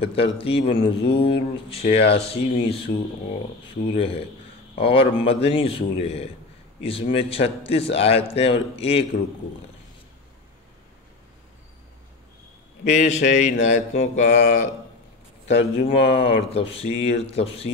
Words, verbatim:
तरतीब नुज़ूल छियासीवीं सूरह है और मदनी सूरह है। इसमें छत्तीस आयतें और एक रुकू है। पेश है इन आयतों का तर्जुमा और तफसीर तफसीर